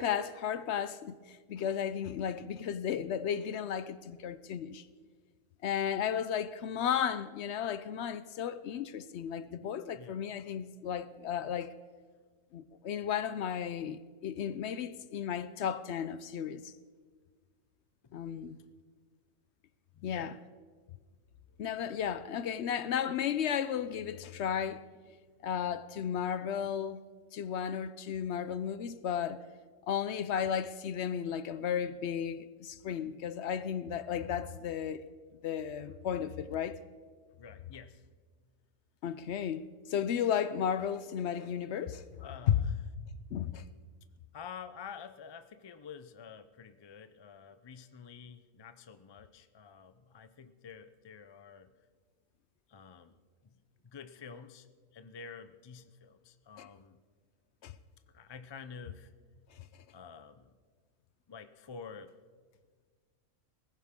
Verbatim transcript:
pass, hard pass, because I think like because they that they didn't like it to be cartoonish. And I was like, come on, you know, like come on, it's so interesting. Like the boys, like for me, I think it's like uh, like in one of my in, maybe it's in my top ten of series. Um, yeah. Now that yeah, okay. Now, now maybe I will give it a try uh, to Marvel to one or two Marvel movies, but only if I like see them in like a very big screen because I think that like that's the the point of it, right? Right. Yes. Okay. So do you like Marvel Cinematic Universe? Uh, uh, I, I, th- I think it was uh, pretty good. Uh, recently, not so much. Um, I think there there are um, good films and there are decent films. Um, I kind of um, like for